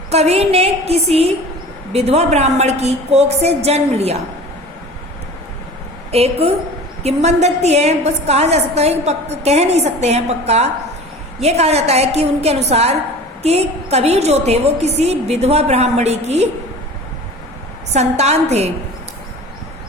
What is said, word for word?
कबीर ने किसी विधवा ब्राह्मण की कोख से जन्म लिया। एक किंवदंती है, बस कहा जा सकता है, पक्का कह नहीं सकते हैं पक्का। ये कहा जाता है कि उनके अनुसार कि कबीर जो थे वो किसी विधवा ब्राह्मणी की संतान थे।